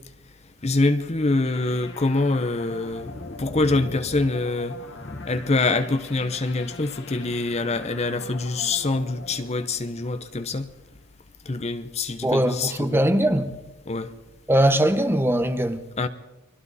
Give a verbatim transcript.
Je sais même plus euh, comment. Euh, pourquoi, genre, une personne. Euh, elle, peut, elle peut obtenir le Sharingan. Je crois qu'il faut qu'elle ait, à la, elle ait à la fois du sang, du Uchiwa, de Senju, un truc comme ça. Si je dis Pour, pas de euh, pour bêtises. choper un Rinnegan? Ouais. Euh, un Sharingan ou un Rinnegan? Un